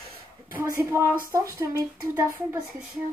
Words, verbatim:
C'est pour l'instant, je te mets tout à fond parce que sinon